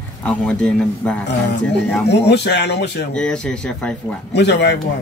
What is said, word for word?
ahoden ba kan je na ya mo mo share no mo share mo yeah share share five one mo share five one